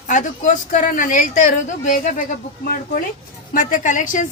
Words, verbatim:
ಅದಕ್ಕೋಸ್ಕರ ನಾನು ಹೇಳ್ತಾ ಇರೋದು ಬೇಗ ಬೇಗ ಬುಕ್ ಮಾಡ್ಕೊಳ್ಳಿ. ಮತ್ತೆ ಕಲೆಕ್ಷನ್ಸ್